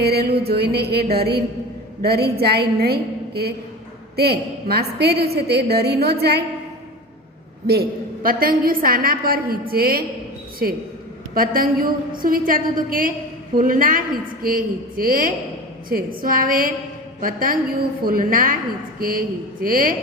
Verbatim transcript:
પહેરેલું જોઈને એ ડરી ડરી જાય નહીં કે તે માસ્ક પહેર્યું છે તે ડરી ન જાય. બે, પતંગિયું શાના પર હિંચે છે? પતંગિયું શું વિચારતું હતું કે ફૂલના હિંચકે હિંચે છે. શું આવે? પતંગિયું ફૂલના હિંચકે હિંચે